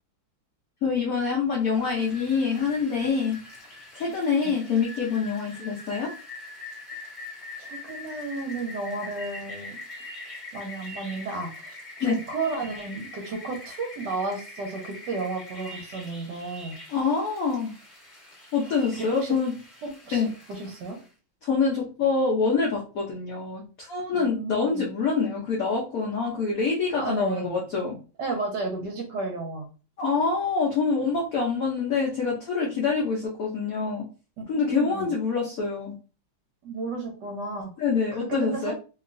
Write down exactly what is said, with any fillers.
저 이번에 한번 영화 얘기하는데 최근에 재밌게 본 영화 있으셨어요? 최근에는 영화를 많이 안 봤는데, 아, 네. 조커라는 그 조커 투 나왔어서 그때 영화 보러 갔었는데, 아, 어떠셨어요? 혹시, 저는, 혹시 네. 보셨어요? 저는 조커 원을 봤거든요. 투는 나온지 음. 몰랐네요. 그게 나왔구나. 그 레이디 가가 아, 나오는 거 네. 맞죠? 네, 맞아요. 그 뮤지컬 영화. 아, 저는 원밖에 안 봤는데 제가 투를 기다리고 있었거든요. 근데 개봉한지 음, 몰랐어요. 모르셨구나. 네네, 근데 사, 어떠셨어요?